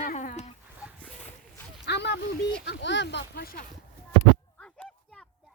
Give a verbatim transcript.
Ama bu bir... Oh, bak paşa.